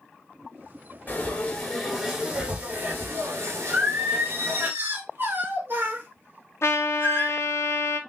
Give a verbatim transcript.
(no speech)